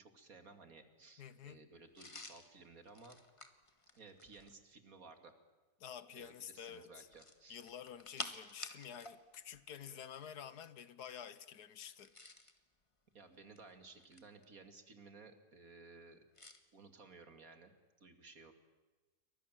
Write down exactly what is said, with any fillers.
çok sevmem hani Hı hı. e, böyle duygusal filmleri ama e, Piyanist filmi vardı. Aa, E, Piyanist, bilirsiniz evet. belki. Yıllar önce izlemiştim. Yani küçükken izlememe rağmen beni bayağı etkilemişti. Ya beni de aynı şekilde hani Piyanist filmini e, unutamıyorum yani. Duygu şey